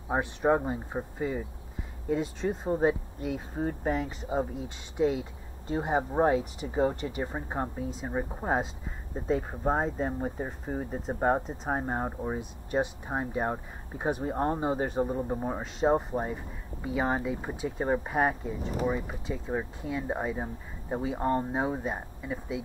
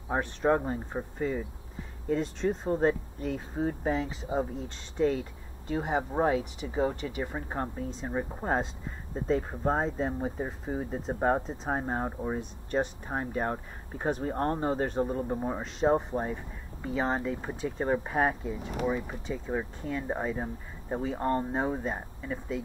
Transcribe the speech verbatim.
are struggling for food. It is truthful that the food banks of each state do have rights to go to different companies and request that they provide them with their food that's about to time out or is just timed out, because we all know there's a little bit more shelf life beyond a particular package or a particular canned item, that we all know that. And if they